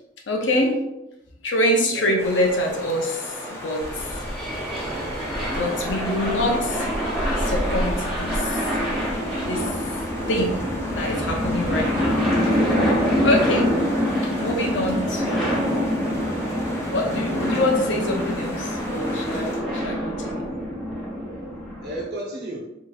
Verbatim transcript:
Okay, throwing stray bullets at us, but but we will not succumb to this this thing that is happening right now. Okay, moving on to what do you, do you want to say something else? Or should I, should I continue? Uh, continue.